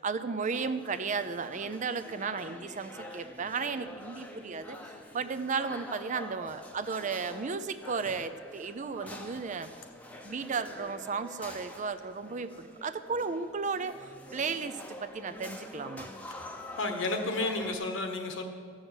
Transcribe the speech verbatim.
அதுக்கு மொழியும் கிடையாது தான். எந்த அளவுக்குன்னா நான் ஹிந்தி சாங்ஸே கேட்பேன், ஆனால் எனக்கு ஹிந்தி புரியாது. பட் இருந்தாலும் வந்து பார்த்திங்கன்னா அந்த அதோட மியூசிக் ஒரு இதுவும் வந்து மியூ பீட்டாக இருக்கட்டும், சாங்ஸோட இதுவாக இருக்கட்டும் ரொம்பவே பிடிக்கும். அது போல் உங்களோட பிளேலிஸ்ட் பற்றி நான் தெரிஞ்சுக்கலாமா? எனக்குமே நீங்கள் சொல்கிற நீங்கள் சொல்